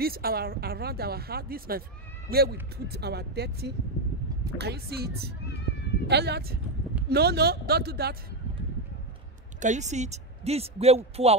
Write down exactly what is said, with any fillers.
This our around our house. This my where we put our dirty. Can you see it, Elliot? No, no, don't do that. Can you see it? This where we put our